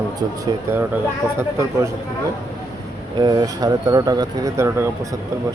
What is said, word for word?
চলছে তেরো টাকা পঁচাত্তর পয়সা থেকে সাড়ে তেরো টাকা থেকে তেরো টাকা পঁচাত্তর পয়সা।